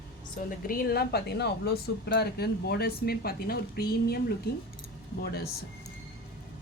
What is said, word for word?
So இந்த க்ரீன்லாம் பார்த்தீங்கன்னா அவ்வளோ சூப்பராக இருக்குது. பார்டர்ஸுமே பார்த்தீங்கன்னா ஒரு ப்ரீமியம் லுக்கிங் பார்டர்ஸ்.